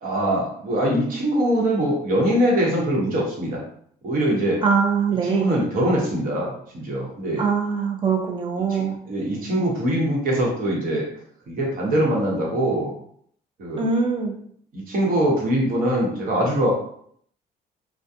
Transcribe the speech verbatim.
아 뭐 아니 이 친구는 뭐 연인에 대해서는 별로 문제 없습니다. 오히려 인제 아 이 네. 친구는 결혼했습니다 심지어. 근데 아 이 친 그렇군요. 예 이 친구 부인분께서 또 이제 이게 반대로 만난다고 그 음. 이 친구 부인분은 제가 아주 좋아